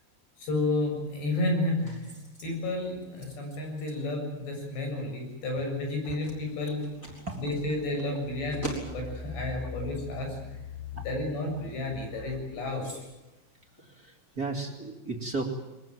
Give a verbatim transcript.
So even people uh, sometimes they love the smell only. There were vegetarian people, they say they love biryani, but I have always asked, that is not biryani, that is plow. Yes, it's so.